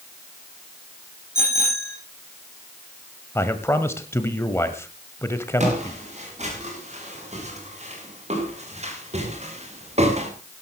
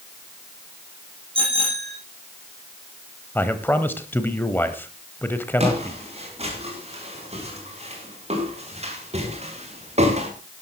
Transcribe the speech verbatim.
I have promised to be your wife, but it cannot be.